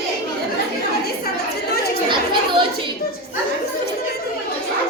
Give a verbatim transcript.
Цветочек.